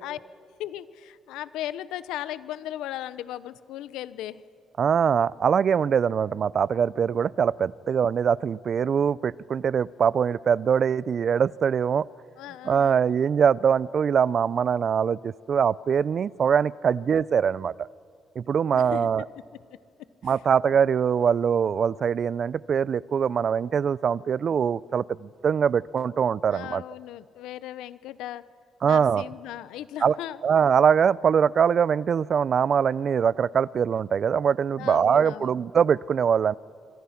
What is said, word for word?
అయి ఆ పేర్లతో చాలా ఇబ్బందులు పడాలండి పాపం స్కూలుకెళ్తే. ఆ! అలాగే ఉండేదనమాట. మా తాతగారి పేరు కూడా చాలా పెద్దగా ఉండేది. అసలు ఈ పేరు పెట్టుకుంటే రేపు పాపం ఈడు పెద్దోడైతే ఏడుస్తాడేమో! ఆ! ఆ! ఆహ్, ఏం చేద్దాం అంటూ ఇలా మా అమ్మ, నాన్న ఆలోచిస్తూ ఆ పేరుని సగానికి కట్ జేశారనమాట. ఇప్పుడు మా మా తాతగారి వాళ్ళు వాళ్ళ సైడ్ ఏందంటే పేర్లు ఎక్కువగా మన వెంకటేశ్వర స్వామి పేర్లు చాలా పెద్దంగా పెట్టుకుంటూ ఉంటారనమాట. అవును. వేరే వెంకట, ఆ! నరసింహ ఇట్లా అలా ఆ! అలాగా పలు రకాలుగా వెంకటేశ్వర స్వామి నామాలన్నీ రకరకాల పేర్లుంటాయి గదా! వాటిల్ని బాగా అవునవును. పొడుగ్గా పెట్టుకునేవాళ్ళన్